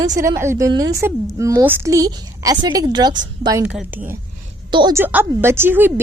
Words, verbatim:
Serum albumin से mostly acidic drugs bind करती हैं। तो जो अब बची हुई